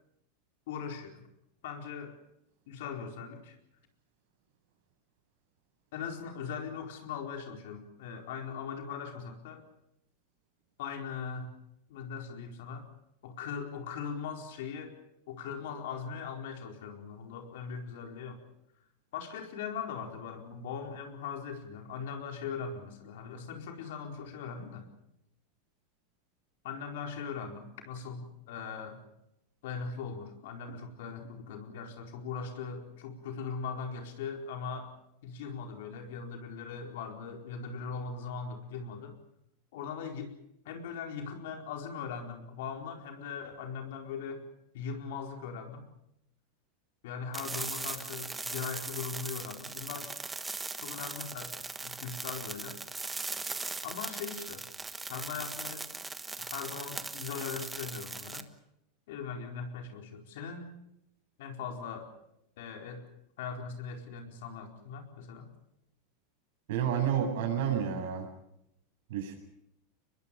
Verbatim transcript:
uğraşıyor. Bence güzel bir özellik. En azından özelliğin o kısmını almaya çalışıyorum. Ee, aynı amacı paylaşmasak da aynı, nasıl diyeyim sana, o, kır, o kırılmaz şeyi, o kırılmaz azmi almaya çalışıyorum bundan. Bunda en büyük özelliği yok. Başka etkilerinden de var tabii. Babam en fazla etkileyen. Annemden şey öğrendim mesela. Hani aslında birçok insandan çok şey öğrendim de. Annemden şey öğrendim. Nasıl e, dayanıklı olur. Annem de çok dayanıklı bir kadın. Gerçekten çok uğraştı, çok kötü durumlardan geçti ama hiç yılmadı böyle. Yanında birileri vardı, yanında birileri olmadığı zaman da yılmadı. Oradan da hem böyle hani yıkılmayan azim öğrendim babamdan, hem de annemden böyle bir yılmazlık öğrendim. Yani her duruma karşı dirençli durumunu öğrendim. Bunlar çok önemli güçler böyle. Ama şey işte, kendi hayatımı her zaman izole öğrenmek istemiyorum böyle. Elimden geleni yapmaya çalışıyorum. Senin en fazla e, et, hayatını seni etkileyen insanlar kimler mesela? Benim annem annem ya. Düşün.